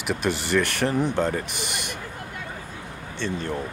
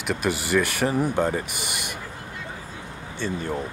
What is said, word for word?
The position, but it's in the old